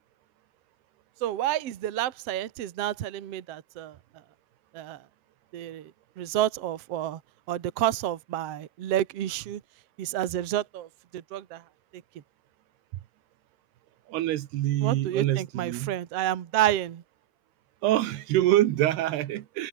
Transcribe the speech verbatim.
So why is the lab scientist now telling me that uh, uh, uh, the result of uh, or the cause of my leg issue is as a result of the drug that I have taken? What do Honestly, you think, my honestly. friend? I am dying. Oh, you won't die.